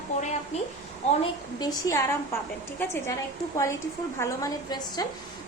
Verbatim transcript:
পরে আপনি অনেক বেশি আরাম পাবেন। ঠিক আছে, যারা একটু কোয়ালিটিফুল ভালো মানের ড্রেস চান